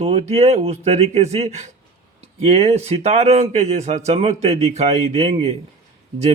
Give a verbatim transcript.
तोतिए उस तरीके से ये सितारों के जैसा चमकते दिखाई देंगे।